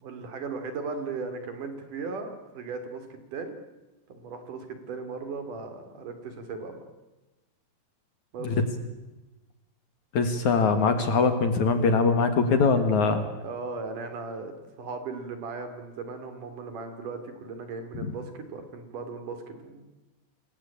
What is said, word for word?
والحاجة الوحيدة بقى اللي يعني كملت فيها رجعت باسكت تاني. لما رحت باسكت تاني مرة ما عرفتش اسيبها بقى. بس. لسه لسه معاك صحابك من زمان بيلعبوا معاك وكده ولا؟ اه يعني انا صحابي اللي معايا من زمان هم هم اللي معايا دلوقتي، كلنا جايين من الباسكت وعارفين بعض من الباسكت.